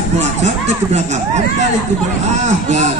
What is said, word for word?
belakang ke belakang, balik ke belakang.